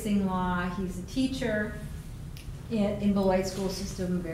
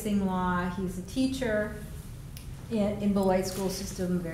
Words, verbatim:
Law. He's a teacher in, in Beloit school system.